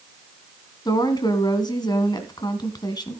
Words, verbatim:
Thorns were Rosie's own at the contemplation.